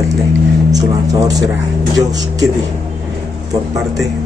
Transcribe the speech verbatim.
Sultan Tower será Josh Kitty por parte